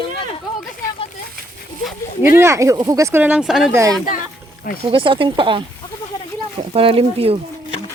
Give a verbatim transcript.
Hugas niya ako din. Yun nga, hugas ko na lang sa ano dahil. Hugas sa ating paa. Para limpyo.